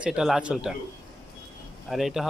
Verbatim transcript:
সেটা হলো আঁচলটা, আর এটা